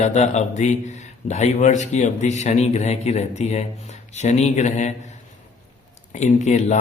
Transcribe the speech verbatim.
ज़्यादा अवधि ढाई वर्ष की अवधि शनि ग्रह की रहती है। शनि ग्रह इनके लाभ